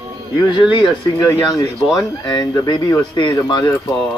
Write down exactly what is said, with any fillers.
Usually a single young is born and the baby will stay with the mother for